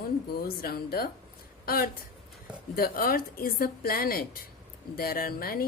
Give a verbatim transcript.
moon goes round the earth. The earth is a planet. There are many